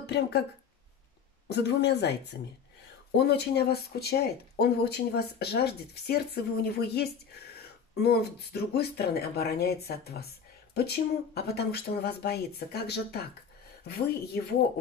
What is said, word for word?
прям как за двумя зайцами. Он очень о вас скучает, он очень вас жаждет, в сердце вы у него есть, но он с другой стороны обороняется от вас. Почему? А потому что он вас боится. Как же так? Вы его